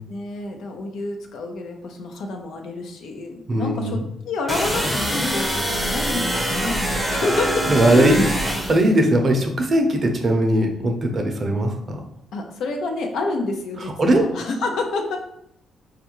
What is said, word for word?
ねえ、だ、お湯使うけど、やっぱその肌も荒れるし、うなんか食ん。器洗わなくていい方法とかないんですかね？でもあれいいあれいいですね。やっぱり食洗機ってちなみに持ってたりされますか？あ、それがね、あるんですよ、あれ？実は。